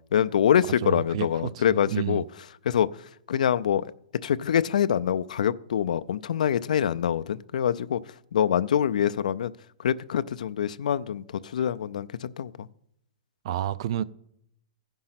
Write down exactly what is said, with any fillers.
왜냐면 또 오래 쓸 맞아. 거라며 그게 너가. 그래 그렇지. 가지고 음. 그래서 그냥 뭐 애초에 크게 차이도 안 나고 가격도 막 엄청나게 차이는 안 나거든. 그래 가지고 너 만족을 위해서라면 그래픽 카드 정도에 십만 원 정도 더 투자하는 건 난 괜찮다고 봐. 아, 그러면